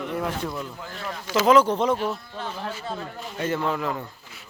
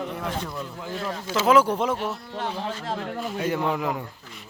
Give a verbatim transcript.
তোর ফলো কো ফলো কো এই যে মারো